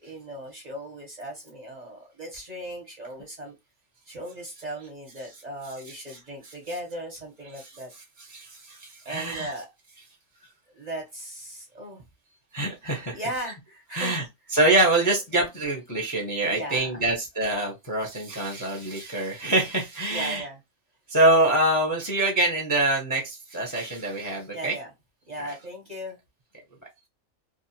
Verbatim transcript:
You know, she always asks me, "Oh, let's drink." She always some, she always tell me that uh, you should drink together, something like that. And uh, that's oh yeah, So yeah, we'll just jump to the conclusion here. I think yeah, that's the pros and cons of liquor. yeah, yeah, So uh, we'll see you again in the next uh, session that we have. yeah, Okay. yeah, All yeah. right. Thank you. Okay. Bye bye.